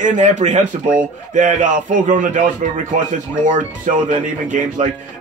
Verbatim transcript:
inapprehensible that uh, full-grown adults will request this more so than even games like